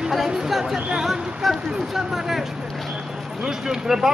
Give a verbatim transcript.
Nu știu, întreba